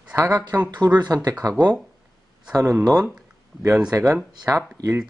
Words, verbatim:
사각형 툴을 선택하고 선은 논, 면색은 샵 일